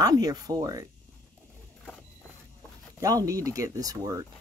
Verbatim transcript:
I'm here for it. Y'all need to get this work.